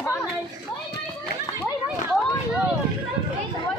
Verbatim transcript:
Ôi, ôi, ôi, ôi, ôi.